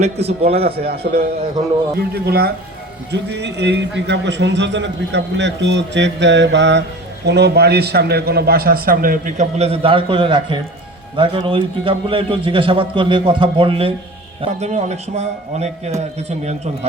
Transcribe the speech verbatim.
অনেক কিছু বলার আছে আসলে এখন গুলা যদি এই পিকআপ সৌন্দর্যজনক পিকআপগুলো একটু চেক দেয় বা কোনো বাড়ির সামনে কোনো বাসার সামনে পিকআপগুলো যে দাঁড় করে রাখে দাঁড় করে ওই পিকআপগুলো একটু জিজ্ঞাসাবাদ করলে কথা বললে মাধ্যমে অনেক সময় অনেক কিছু নিয়ন্ত্রণ হয়।